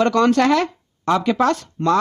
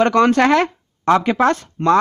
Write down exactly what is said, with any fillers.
कौन सा है आपके पास?